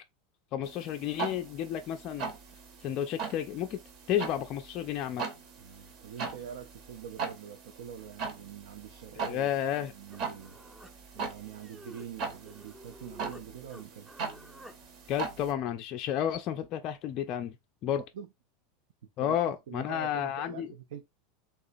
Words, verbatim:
خمستاشر جنيه تجيب لك مثلا سندوتشات كتير، ممكن تشبع ب خمستاشر جنيه عامة. طب انت ايه رايك في الكبده بالرز بقى، بتاكلها ولا يعني من عند الشارع؟ ياه يعني عند الجرين بيتاكل من عندك كده ولا كده؟ كلت طبعا من عند الش- الشقاوي اصلا فتح تحت البيت عندي برضه. اه، ما انا عندي